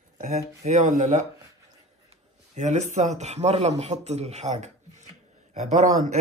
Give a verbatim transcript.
اهي هي ولا لا؟ هي لسه هتحمر لما احط الحاجة. عبارة عن